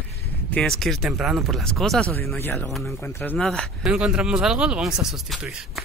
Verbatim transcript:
tienes que ir temprano por las cosas, o si no ya luego no encuentras nada. Si no encontramos algo, lo vamos a sustituir.